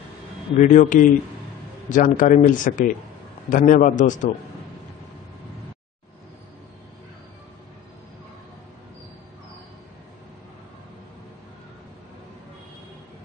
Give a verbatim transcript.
Video की जानकारी मिल सके। धन्यवाद दोस्तों।